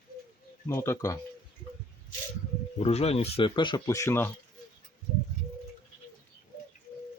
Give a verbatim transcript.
Ну така. Врожайність – це перша площина.